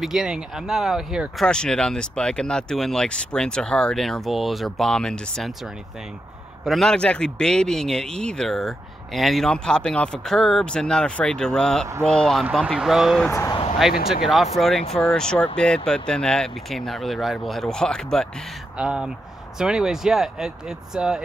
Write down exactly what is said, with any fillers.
Beginning, I'm not out here crushing it on this bike. I'm not doing like sprints or hard intervals or bombing descents or anything, but I'm not exactly babying it either. And you know, I'm popping off of curbs and not afraid to run, roll on bumpy roads. I even took it off-roading for a short bit, but then that became not really rideable. I had to walk. But um, so anyways, yeah, it, it's uh,